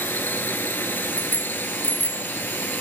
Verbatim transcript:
(no speech)